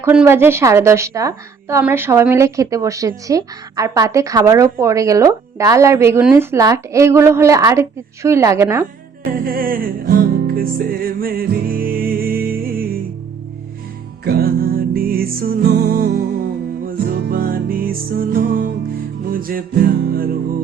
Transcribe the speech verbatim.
এখন বাজে সাড়ে দশটা। তো আমরা সবাই মিলে খেতে বসেছি আর পাতে খাবারও পড়ে গেল। ডাল আর বেগুনি স্লাট এইগুলো হলে আর কিছুই লাগে না। आँख से मेरी कहानी सुनो, जुबानी सुनो, मुझे प्यार हो।